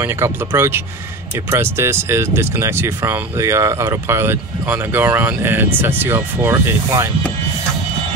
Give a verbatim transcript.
On your coupled approach, you press this, it disconnects you from the uh, autopilot. On a go around, and sets you up for a climb.